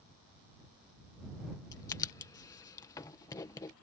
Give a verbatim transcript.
(no speech)